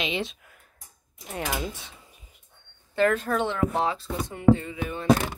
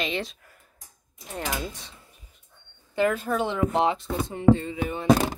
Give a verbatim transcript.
And there's her little box with some doo-doo in it.